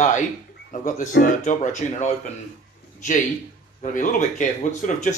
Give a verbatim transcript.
A, I've got this uh, Dobro Tune It Open G. Got to be a little bit careful. It's sort of just